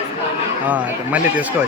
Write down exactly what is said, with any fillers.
మళ్ళీ తీసుకోవచ్చు.